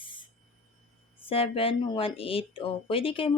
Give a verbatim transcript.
seven one eight. O, pwede kayo